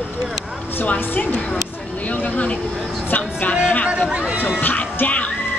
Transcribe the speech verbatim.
So I said to her, I said, Leota, honey, something's got to happen, so pipe down.